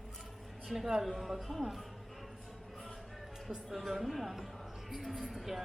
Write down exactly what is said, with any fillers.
İçine kadar yoğun baksana. Fıstığı gördün mü? Fıstık yani.